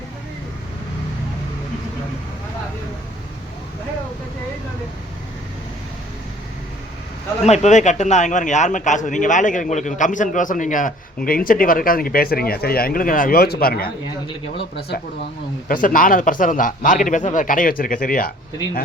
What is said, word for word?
சும்மா இப்போவே கட்டுனா எங்கே பாருங்க யாருமே காசு நீங்கள் வேலைக்கு உங்களுக்கு கமிஷன் கோசம் நீங்கள் உங்கள் இன்சென்டிவ் இருக்காது நீங்கள் பேசுகிறீங்க சரியா எங்களுக்கு யோசிச்சு பாருங்க எங்களுக்கு எவ்வளோ ப்ரெஷர் போடுவாங்க ப்ரெஷர் நான் அது ப்ரெஷர் தான் மார்க்கெட் பேச கடை வச்சிருக்கேன் சரியா